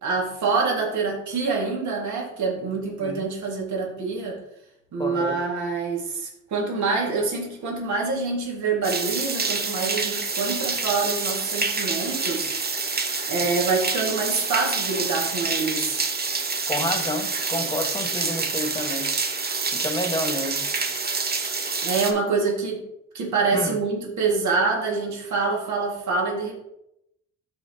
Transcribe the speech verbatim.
a, fora da terapia ainda, né? Porque é muito importante fazer terapia. Mas quanto mais, eu sinto que quanto mais a gente verbaliza, quanto mais a gente põe pra fora os nossos sentimentos, é, vai ficando mais fácil de lidar com eles. Com razão, concordo contigo nisso aí também. Fica melhor mesmo. É uma coisa que, que parece hum. muito pesada, a gente fala, fala, fala e de